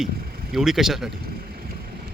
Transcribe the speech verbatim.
एवढी कशासाठी?